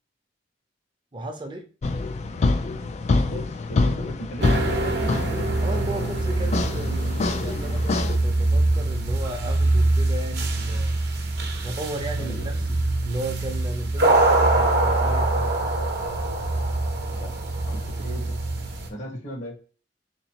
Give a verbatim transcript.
وحصل ايه؟ اه اللي هو بص كانت يعني انا كنت بفكر اللي هو اخده كده يعني واطور يعني من نفسي اللي هو كان ربنا. بدأت فيه ولا ايه؟